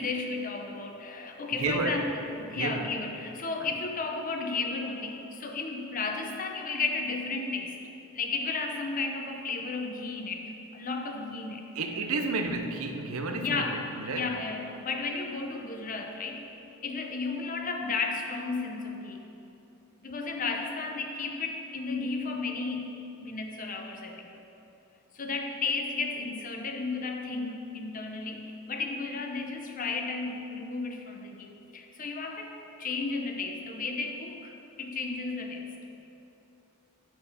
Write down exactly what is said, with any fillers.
dish we talk about. Okay, for Ghevar. example, yeah, Ghevar. ghevar. So if you talk about ghevar only, so in Rajasthan you will get a different taste. Like it will have some kind of a flavor of ghee in it, a lot of ghee in it. It, it is made with ghee. Ghevar is Yeah, made with ghee, right? yeah, yeah. But when you go to Gujarat, right, it will, you will not have that strong sense of ghee because in Rajasthan they keep it in the ghee for many minutes or hours, I think. So that taste gets inserted into that thing internally. But in Gujarat, they just fry it and remove it from the ghee. So you have a change in the taste. The way they cook, it changes the taste.